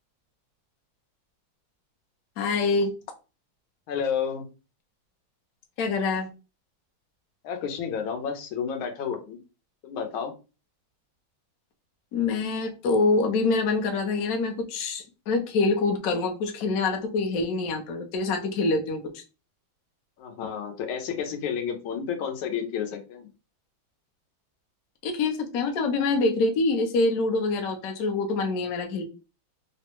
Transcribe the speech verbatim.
हाय। Hello. क्या कर रहा है? यार कुछ नहीं कर रहा हूँ, बस रूम में बैठा हुआ हूँ। तुम बताओ। मैं तो अभी मेरा मन कर रहा था ये ना, मैं कुछ मतलब खेल कूद करूँ। अब कुछ खेलने वाला तो कोई है ही नहीं यहाँ पर, तो तेरे साथ ही खेल लेती हूँ कुछ। हाँ, तो ऐसे कैसे खेलेंगे? फोन पे कौन सा गेम खेल सकते हैं? ये खेल सकते हैं, मतलब अभी मैं देख रही थी जैसे लूडो वगैरह होता है, चलो वो तो मन नहीं है मेरा खेल।